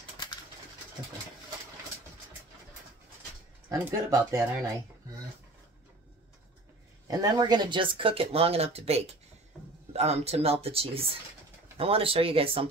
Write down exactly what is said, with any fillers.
Okay. I'm good about that, aren't I? Mm-hmm. And then we're going to just cook it long enough to bake, um, to melt the cheese. I want to show you guys something.